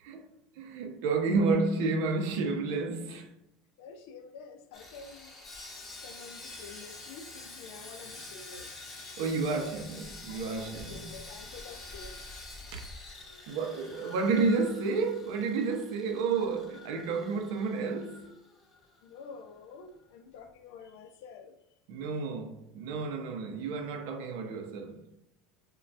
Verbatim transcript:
Talking about shame, I'm shameless. You're shameless. How can someone be shameless? Please teach me. I want to be shameless. Oh, you are shameless. You I are am shameless. shameless. I'm full of shame. What, what did you just say? What did you just say? Oh, are you talking about someone else? No, I'm talking about myself. No, no, no, no, no. You are not talking about yourself.